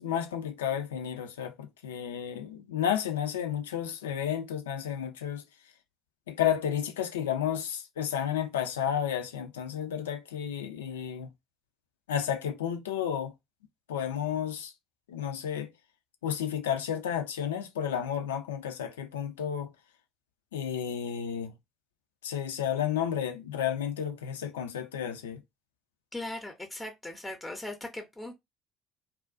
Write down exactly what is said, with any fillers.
más complicado definir, o sea, porque nace, nace de muchos eventos, nace de muchos eh, características que, digamos, estaban en el pasado y así. Entonces, verdad que eh, hasta qué punto podemos, no sé, justificar ciertas acciones por el amor, ¿no? Como que hasta qué punto eh, se, se habla en nombre realmente de lo que es ese concepto y así. Claro, exacto, exacto. O sea, hasta qué punto.